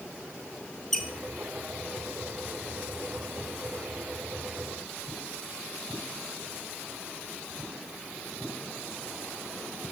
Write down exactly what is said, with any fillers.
(no speech)